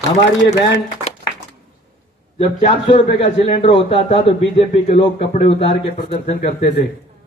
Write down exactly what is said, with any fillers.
हमारी ये बैंड जब चार सौ रुपए का सिलेंडर होता था तो बीजेपी के लोग कपड़े उतार के प्रदर्शन करते थे।